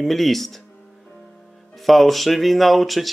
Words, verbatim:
list. Fałszywi nauczyciele